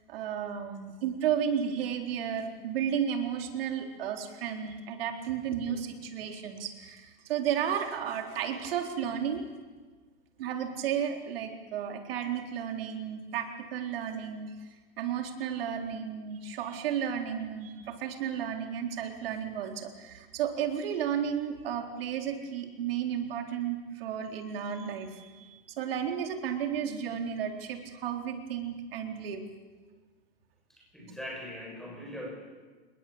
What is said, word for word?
um, improving behavior, building emotional uh, strength, adapting to new situations. So there are uh, types of learning. I would say like uh, academic learning, practical learning, emotional learning, social learning, professional learning, and self learning also. So every learning uh, plays a key, main important role in our life. So learning is a continuous journey that shapes how we think and live. Exactly, I completely agree.